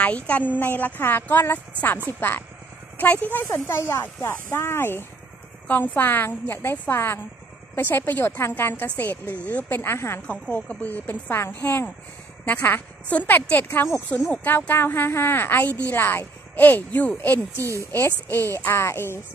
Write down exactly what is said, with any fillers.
ขายกันในราคาก้อนละสามสิบบาทใครที่ใครสนใจอยากจะได้กองฟางอยากได้ฟางไปใช้ประโยชน์ทางการเกษตรหรือเป็นอาหารของโคกระบือเป็นฟางแห้งนะคะศูนย์ แปด เจ็ด ค่ะ หก ศูนย์ หก เก้า เก้า ห้า ห้า ไอ ดี ไลน์ เอ ยู เอ็น จี เอส เอ อาร์ เอ